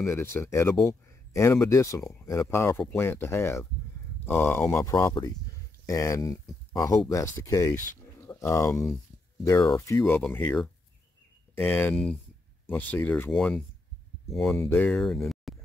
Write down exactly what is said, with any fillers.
that it's an edible and a medicinal and a powerful plant to have uh, on my property, and I hope that's the case. Um, there are a few of them here, and let's see, there's one one there, and then